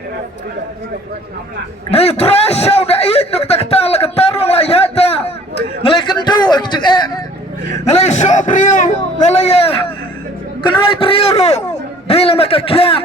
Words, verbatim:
Ni terasa udah itu kita kata lagi taruh lah ya dah. Ngelai kendu cek eh. Ngelai shop riu, ngelai ya. Kenai priu. Bila mereka kiat